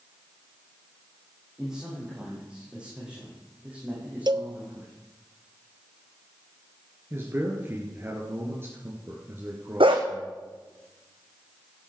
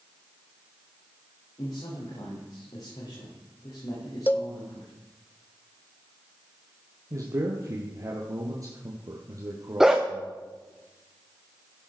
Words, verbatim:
In southern climates, especially, this method is all the rage. His bare feet had a moment's comfort as they crossed the